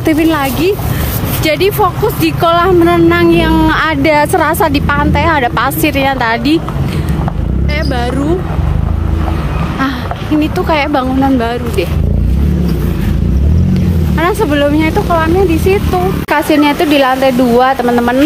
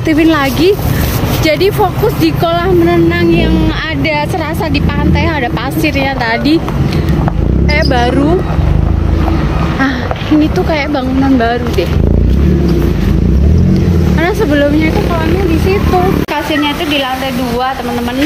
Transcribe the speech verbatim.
aktifin lagi. Jadi fokus di kolam renang yang ada serasa di pantai, ada pasirnya tadi. Kayak baru. Ah, ini tuh kayak bangunan baru deh. Karena sebelumnya itu kolamnya di situ. Kasurnya tuh di lantai dua, teman-teman.